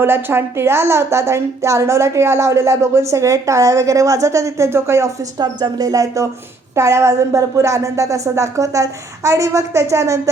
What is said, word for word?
अर्णवला छान टिळा लावतात आणि त्या अर्णवला टिळा लावलेला बघून सगळे टाळ्या वगैरे वाजवतात. तिथे जो काही ऑफिस स्टाफ जमलेला आहे तो टाळ्या वाजवून भरपूर आनंदात असं दाखवतात. आणि मग त्याच्यानंतर